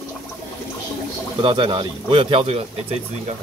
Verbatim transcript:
不知道在哪里。我有挑这个，哎、欸，这一只应该。